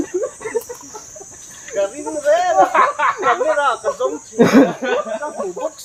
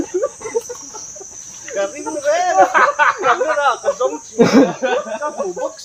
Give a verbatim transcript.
Galing rin. Galing rin. Kasong siya. Kabubok